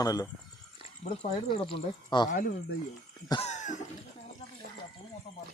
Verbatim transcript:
ആണല്ലോ. ഇവിടെ സ്പൈഡർ കിടപ്പുണ്ട്.